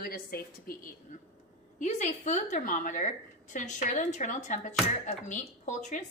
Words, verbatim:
Food is safe to be eaten. Use a food thermometer to ensure the internal temperature of meat, poultry, and